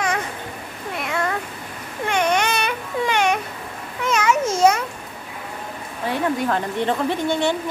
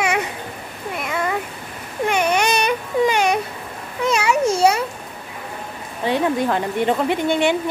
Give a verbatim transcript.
Mẹ ơi, mẹ, mẹ, mẹ ở gì vậy? Đấy, làm gì hỏi làm gì, đâu con biết đi nhanh lên.